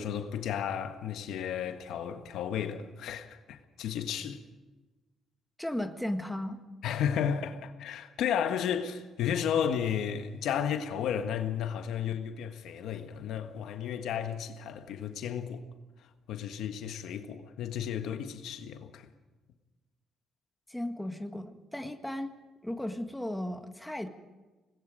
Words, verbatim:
时候都不加那些调调味的，直接吃。这么健康。对啊，就是有些时候你加那些调味了，那那好像又又变肥了一样。那我还宁愿加一些其他的，比如说坚果或者是一些水果，那这些都一起吃也 OK。坚果、水果，但一般如果是做菜